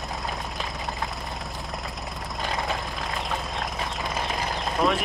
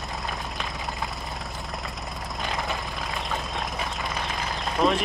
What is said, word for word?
हाँ जी